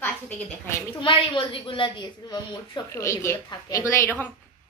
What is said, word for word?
পাশে থেকে দেখাই আমি। তোমার ইমোজিগুলো দিয়েছি, তোমার মুড সব সময় এগুলো থাকে, এগুলো এরকম